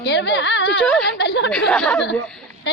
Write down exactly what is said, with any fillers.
Kaya na, ah, cucu.